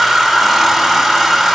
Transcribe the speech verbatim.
(no speech)